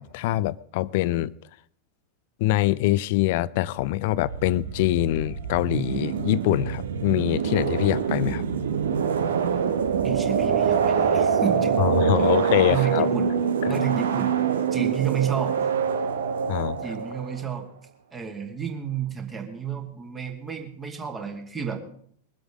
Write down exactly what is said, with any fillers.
ถ้าแบบเอาเป็นในเอเชียแต่เขาไม่เอาแบบเป็นจีนเกาหลีญี่ปุ่นครับมีที่ไหนที่พี่อยากไปไหมครับเอเชียพี่ไม่อยากไปเลยจริงอ๋อโอเคนอกครับจากญี่ปุ่นนอกจากญี่ปุ่นจีนพี่ก็ไม่ชอบอ่จีานพี่ก็ไม่ชอบเออยิ่งแถบแถบนี้ว่าไม่ไม่ไม่ชอบอะไรเลยคือแบบ